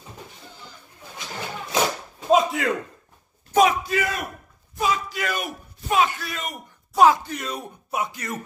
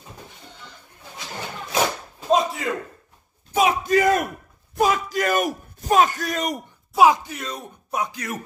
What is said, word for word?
Fuck you! Fuck you! Fuck you! Fuck you! Fuck you! Fuck you!